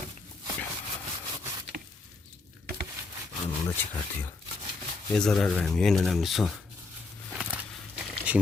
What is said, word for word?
Anında çıkartıyor. Ve zarar vermiyor. En önemlisi o.